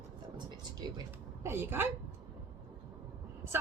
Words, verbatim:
That one's a bit to do with. There you go.